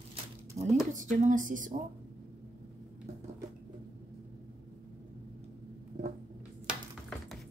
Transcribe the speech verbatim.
Oh, nindot siya mga sis, oh.